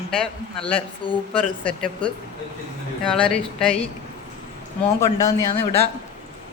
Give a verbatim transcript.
നല്ല super setup, വളരെ ഇഷ്ടമായി. മോൻ കൊണ്ടുവന്നെയാണ് ഇവിടെ